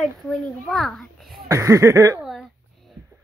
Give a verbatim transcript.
Winning box.